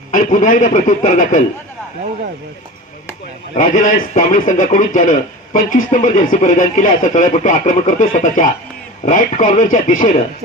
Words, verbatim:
आणि पुन्हा एकदा प्रत्युत्तर दाखल राजेलायन्स तांबडी संघाकडून ज्यानं पंचवीस नंबर जर्सी परिधान केला असा चढापट्टू आक्रमण करतोय स्वतःच्या राईट कॉर्नरच्या दिशेनं.